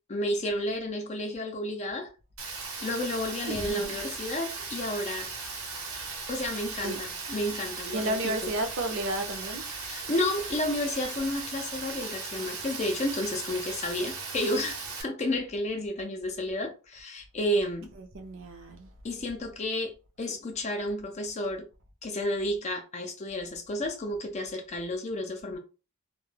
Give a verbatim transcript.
Me hicieron leer en el colegio algo obligada, luego lo volví a leer en la universidad y ahora, o sea, me encanta, me encanta. ¿Y en la universidad fue obligada también? No, la universidad fue una clase de Gabriel García Márquez, de hecho, entonces como que sabía que iba a tener que leer Siete años de soledad. Eh, Qué genial. Y siento que escuchar a un profesor que se dedica a estudiar esas cosas como que te acerca a los libros de forma